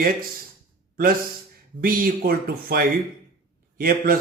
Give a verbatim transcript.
x plus b equal to five, a plus